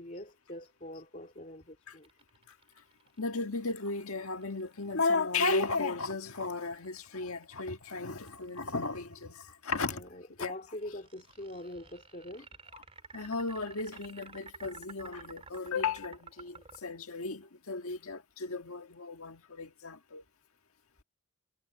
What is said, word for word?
Yes, just for personal enrichment. That would be the great. I have been looking at some online courses for uh, history, actually trying to fill in some pages. Right. Yeah. What series of history are you interested in? I have always been a bit fuzzy on the early twentieth century, the lead up to the World War One, for example.